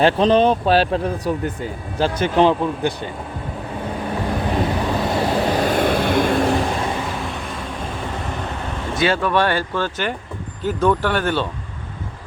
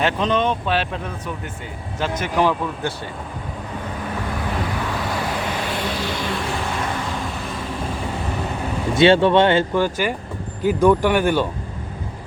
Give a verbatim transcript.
এখনো পায়ে পেট্রোল চলতেছে, যাচ্ছে কামারপুর উদ্দেশ্যে। জিয়াদ ভাই হেল্প করেছে, কি দৌড় টানে দিল।